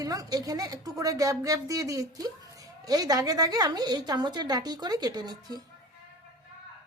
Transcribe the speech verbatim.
দিলাম, এখানে একটু করে গ্যাপ গ্যাপ দিয়ে দিয়েছি। এই দাগে দাগে আমি এই চামচের ডাটি করে কেটে নিচ্ছি।